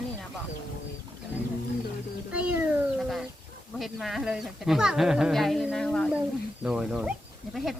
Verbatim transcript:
นี่นะบอกไปอยู่แล้วก็บ่เฮ็ดมาเลยสักแต่ใหญ่เลยนะว่าโดยโดยอย่าไปเฮ็ด